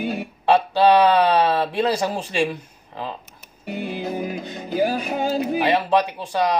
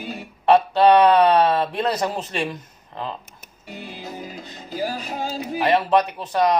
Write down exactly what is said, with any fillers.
At uh, bilang isang Muslim, uh, ay ang bati ko sa